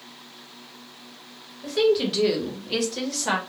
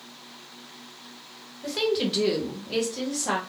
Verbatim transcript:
The thing to do is to decide